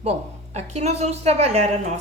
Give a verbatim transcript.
Bom, aqui nós vamos trabalhar a nossa